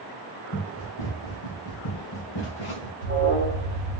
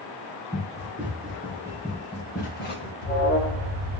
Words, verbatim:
(no speech)